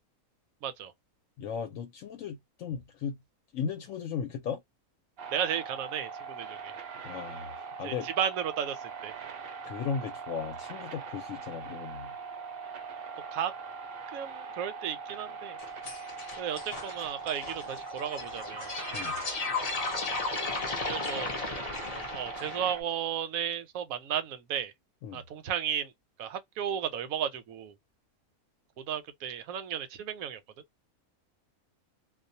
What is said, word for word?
맞죠? 야, 너 친구들 좀 그 있는 친구들 좀 있겠다. 내가 제일 가난해, 친구들 중에. 아, 아, 제 내 집안으로 따졌을 때. 그런 게 좋아. 친구도 볼 수 있잖아, 그러면. 뭐 가끔 그럴 때 있긴 한데. 근데 어쨌거나 아까 얘기로 다시 돌아가 보자면. 응. 그래서, 어, 재수학원에서 만났는데, 응. 아, 동창인, 그러니까 학교가 넓어가지고, 고등학교 때 한 학년에 칠백 명이었거든?